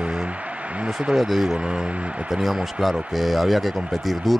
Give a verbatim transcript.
Nosotros ya te digo, no teníamos claro que había que competir duro.